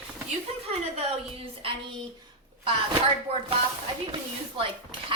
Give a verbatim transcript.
You can kind of, though, use any uh, cardboard box. I've even used, like,